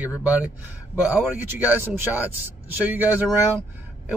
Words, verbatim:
everybody. But I want to get you guys some shots, show you guys around.